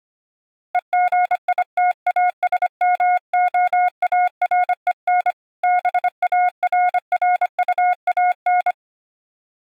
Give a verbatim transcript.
(no speech)